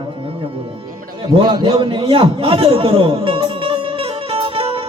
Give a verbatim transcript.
ભોળા દેવને અહીંયા હાજર કરો.